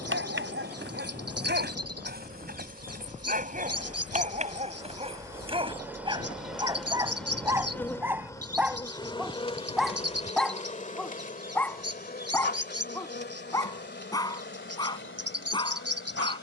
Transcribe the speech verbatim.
(no speech)